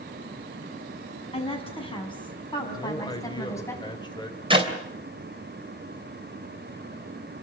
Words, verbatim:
I left the house, followed by No my idea of stepmother's a beckoning. fast track.